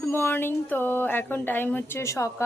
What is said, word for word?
Good morning. তো এখন time হচ্ছে সকাল